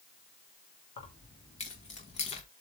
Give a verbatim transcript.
(no speech)